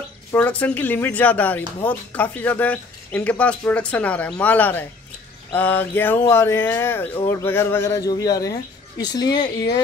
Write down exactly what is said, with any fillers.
production की limit ज़्यादा आ रही है, बहुत काफ़ी ज़्यादा इनके पास प्रोडक्शन आ रहा है, माल आ रहा है, गेहूँ आ रहे हैं और वगैरह वगैरह जो भी आ रहे हैं, इसलिए ये